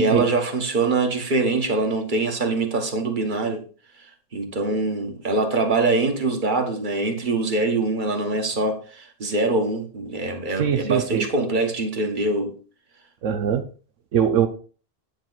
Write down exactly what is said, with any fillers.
ela Sim. já funciona diferente, ela não tem essa limitação do binário. Então, ela trabalha entre os dados, né? Entre o zero e o um, ela não é só zero ou um. É, Sim, é, é sim, bastante sim. complexo de entender. o- Aham. Eu, eu